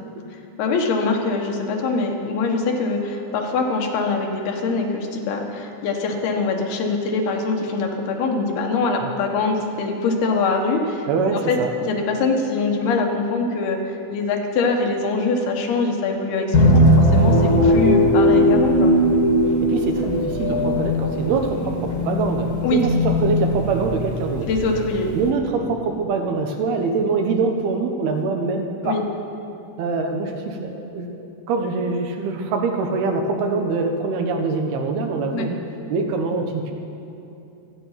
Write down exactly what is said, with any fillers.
Bah, oui, je le remarque, heu, je sais pas toi, mais moi, je sais que parfois quand je parle avec des personnes et que je dis: «Bah, il y a certaines, on va dire, chaînes de télé, par exemple, qui font de la propagande», on me dit: «Bah, non, la propagande, c'était les posters dans la rue» Ouais, et ouais, en c'est fait, ça. il y a des personnes qui ont du mal à comprendre que les acteurs et les enjeux, ça change et ça évolue avec son temps. Forcément, c'est plus pareil qu'avant, quoi. Et puis, c'est très difficile de reconnaître quand c'est notre propre propagande. C'est Oui, facile de reconnaître la propagande de quelqu'un d'autre. des autres, oui. Mais notre propre propagande à soi, elle est tellement évidente pour nous qu'on la voit même Oui, pas. Heu, moi, je suis f je quand j'ai je suis frappé quand je regarde la propagande de la première guerre, deuxième guerre mondiale, on la voit, ouais. mais comment on tue